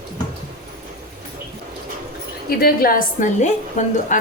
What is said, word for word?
ಇದೇ ಗ್ಲಾಸ್ನಲ್ಲಿ ಒಂದು